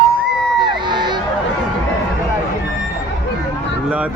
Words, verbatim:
lahat